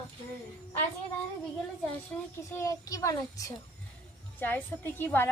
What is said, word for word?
আজকে তাহলে বিকেলে চায়ের সঙ্গে কিছু কি বানাচ্ছ? চায়ের সাথে কি বানাচ্ছ?